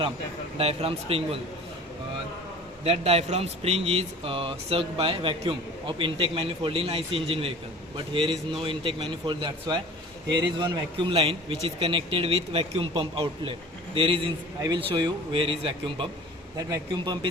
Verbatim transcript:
Diaphragm spring ball. Uh, that diaphragm spring is uh, sucked by vacuum of intake manifold in I C engine vehicle. But here is no intake manifold, that's why here is one vacuum line which is connected with vacuum pump outlet. There is, in, I will show you where is vacuum pump. That vacuum pump is